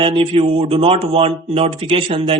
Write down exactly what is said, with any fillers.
And if you do not want notification, then